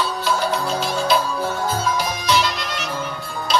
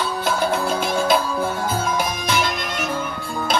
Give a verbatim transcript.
(no speech)